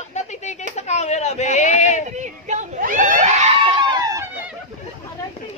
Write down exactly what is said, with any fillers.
Natitigay sa camera, be!